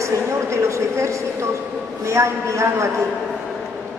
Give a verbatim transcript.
El Señor de los ejércitos me ha enviado a ti.